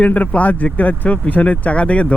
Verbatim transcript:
plus দেখতে পাচ্ছ পিছনের চাকা থেকে